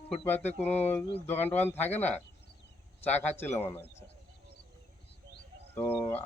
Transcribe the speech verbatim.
ফুটপাতে কোনো দোকান টোকান থাকে না, চা খাচ্ছিল মনে হচ্ছে। তো